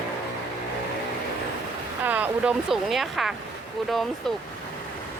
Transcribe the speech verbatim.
อุดมสุขเนี่ยค่ะอุดมสุข